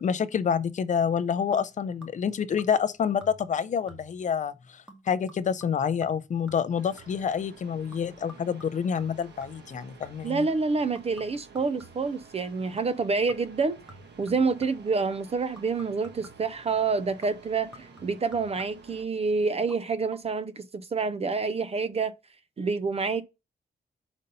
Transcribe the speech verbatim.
مشاكل بعد كده، والّا هو أصلًا ال اللي أنتِ بتقوليه ده أصلًا مادة طبيعية والّا هي حاجة كده صناعية أو ف مضا مُضاف ليها أي كيماويات أو حاجة تضرني على المدى البعيد يعني، لا، لا، فاهماني؟ لا، لا، ما تقلقيش خالص، خالص، يعني حاجة طبيعية جدًا، وزي ما قُلت لِك بيبقى مُصرّح بيها من وزارة الصحة، دكاترة بيتابعوا معاكِ، أي حاجة مثلًا عندِك استفسار عند أي حاجة بيبقوا معاكِ.